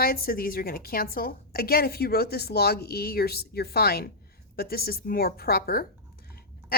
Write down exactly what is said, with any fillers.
So these are going to cancel. Again, if you wrote this log E, you're, you're fine, but this is more proper.